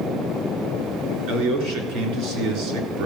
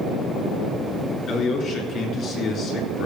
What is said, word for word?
Alyosha came to see his sick brother.